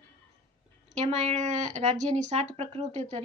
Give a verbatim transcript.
એમાં એણે રાજ્યની સાત પ્રકૃતિ તરીકે